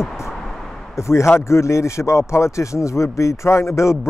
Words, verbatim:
If we had good leadership, our politicians would be trying to build